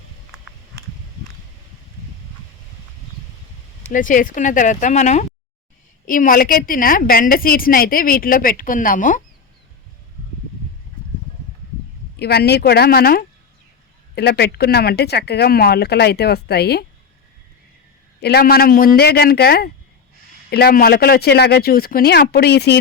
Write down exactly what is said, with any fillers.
ఇలా చేసుకున్న తర్వాత మనం ఈ మొలకెత్తిన బెండ సీడ్స్ని అయితే వీటిలో పెట్టుకుందాము. ఇవన్నీ కూడా మనం ఇలా పెట్టుకున్నామంటే చక్కగా మొలకలు అయితే వస్తాయి. ఇలా మనం ముందే కనుక ఇలా మొలకలు వచ్చేలాగా చూసుకుని అప్పుడు ఈ సీడ్